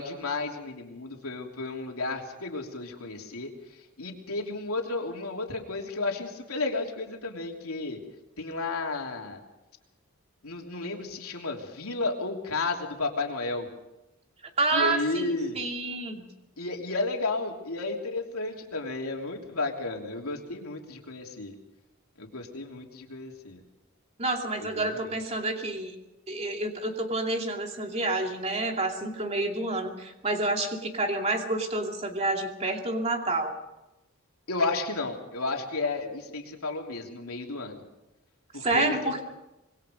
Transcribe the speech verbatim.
demais o Minimundo, foi, foi um lugar super gostoso de conhecer. E teve um outro, uma outra coisa que eu achei super legal de conhecer também, que tem lá... Não, não lembro se chama Vila ou Casa do Papai Noel. Ah, aí, sim, sim. E, e é legal, e é interessante também, é muito bacana. Eu gostei muito de conhecer. Eu gostei muito de conhecer. Nossa, mas agora eu tô pensando aqui, eu, eu tô planejando essa viagem, né? Assim pro meio do ano. Mas eu acho que ficaria mais gostoso essa viagem perto do Natal. Eu acho que não. Eu acho que é isso aí que você falou mesmo, no meio do ano. Porque Sério? Por...